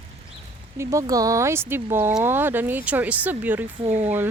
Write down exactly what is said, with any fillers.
Diba guys? Diba? The nature is so beautiful.